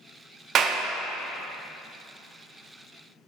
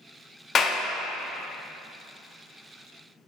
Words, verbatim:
(no speech)